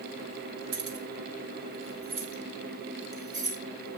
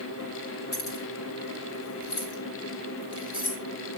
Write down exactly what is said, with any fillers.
(no speech)